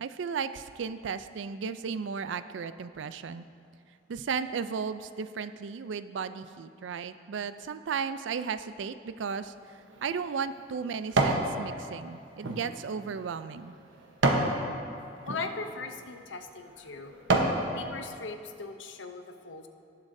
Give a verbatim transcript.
I feel like skin testing gives a more accurate impression. The scent evolves differently with body heat, right? But sometimes I hesitate because I don't want too many scents mixing. It gets overwhelming. Well, I prefer skin testing too. Paper strips don't show the full